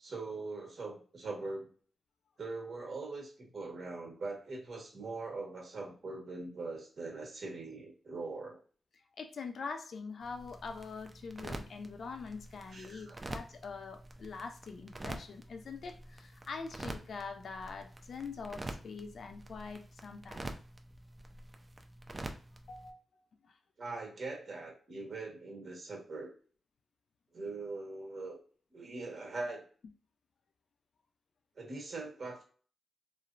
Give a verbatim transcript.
so sub suburb. There were always people around, but it was more of a suburban buzz than a city roar. It's interesting how our children environments can leave such a lasting impression, isn't it? I still have that sense of space and quiet sometimes. I get that even in the suburb, the, we had a decent